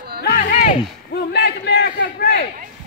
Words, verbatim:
Not hate. We'll make America great.